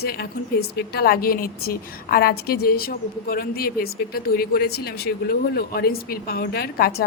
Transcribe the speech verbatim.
এখন ফেস প্যাকটা লাগিয়ে নিচ্ছি। আর আজকে যেসব উপকরণ দিয়ে ফেস প্যাকটা তৈরি করেছিলাম সেগুলো হলো অরেঞ্জ পিল পাউডার, কাঁচা